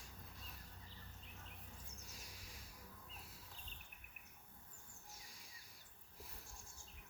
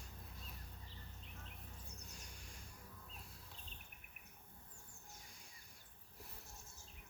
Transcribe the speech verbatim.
(no speech)